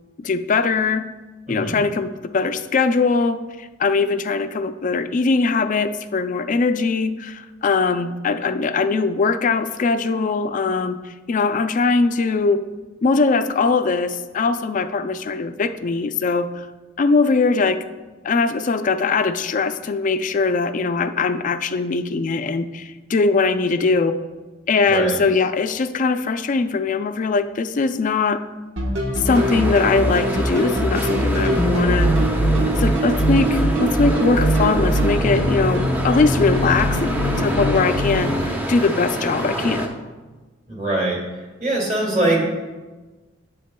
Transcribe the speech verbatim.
do better, you know, trying to come up with a better schedule. I'm even trying to come up with better eating habits for more energy. Um, a, a, a new workout schedule. Um, you know, I'm trying to multitask all of this. Also, my partner's trying to evict me, so I'm over here like, and I, so it's got the added stress to make sure that you know I'm I'm actually making it and doing what I need to do. And so Right. yeah, it's just kind of frustrating for me. I'm over here like this is not something that I like to do. This is not something that I wanna. It's like let's make let's make work fun. Let's make it you know at least relaxing to the point where I can do the best job I can. Right. Yeah, it sounds like